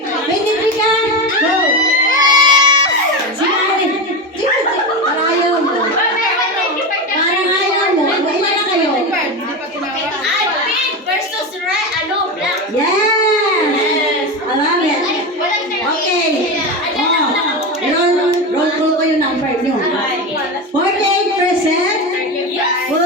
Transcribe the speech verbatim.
Benedikan, go! Sinabi, para ayaw mo. Parang ayaw mo. Ilan na kayo? Ay, pink versus red, ano, black. Yes! I love it. Okay. Oh, roll, roll call ko yung number nyo. forty-eight percent.